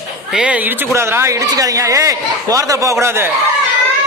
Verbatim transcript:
ஏய் இடிச்சு கூடாதுடா, இடிச்சுக்காதீங்க. ஏய் ஓரத்தில் போகக்கூடாது.